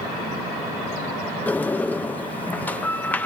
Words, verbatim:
(no speech)